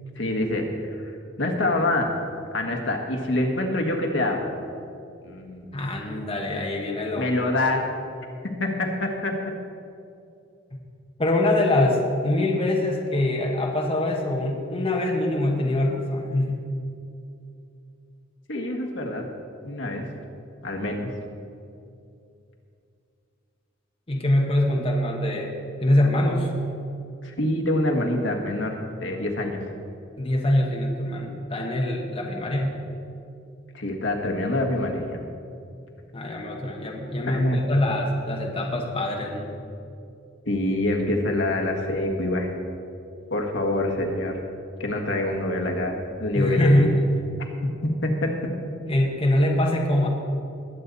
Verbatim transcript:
Sí, dice, no está mamá. Ah, no está. ¿Y si lo encuentro yo, qué te hago? Ándale, ahí viene lo. Me lo das. Pero una de las mil veces que ha pasado eso, una vez mínimo he tenido razón. Sí, eso es verdad. Una vez, al menos. ¿Y qué me puedes contar más de... ¿Tienes hermanos? Sí, tengo una hermanita menor de diez años. Diez años tiene tu hermano. ¿Está en el- la primaria? Sí, está terminando la primaria ya. Ah, ya me, otro- ya, ya me empiezan las, las etapas padres, ¿no? Sí, empieza la, la secu y bueno, por favor, señor, que no traiga un novela acá, librería. Que, que no le pase como